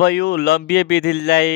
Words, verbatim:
अब यो लम्बिए विधिलाई